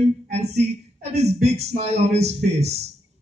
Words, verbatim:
and see that his big smile on his face.